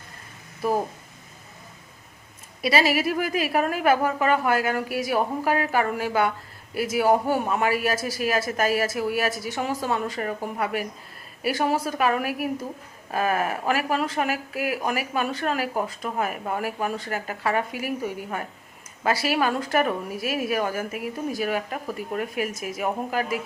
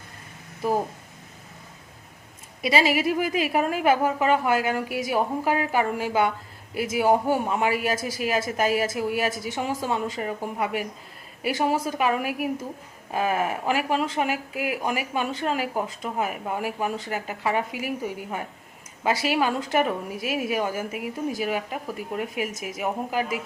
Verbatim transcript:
তো এটা নেগেটিভ ওয়েতে এই কারণেই ব্যবহার করা হয়, কেন কি এই যে অহংকারের কারণে বা এই যে অহম, আমার এই আছে সেই আছে তাই আছে ওই আছে, যে সমস্ত মানুষ এরকম ভাবেন, এই সমস্ত কারণে কিন্তু অনেক মানুষ অনেককে অনেক মানুষের অনেক কষ্ট হয় বা অনেক মানুষের একটা খারাপ ফিলিং তৈরি হয়, বা সেই মানুষটারও নিজেই নিজের অজান্তে কিন্তু নিজেরও একটা ক্ষতি করে ফেলছে, যে অহংকার দেখিয়ে